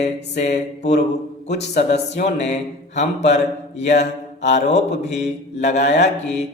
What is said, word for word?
से पूर्व कुछ सदस्यों ने हम पर यह आरोप भी लगाया कि